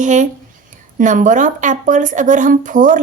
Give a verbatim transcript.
है। Number of apples अगर हम फोर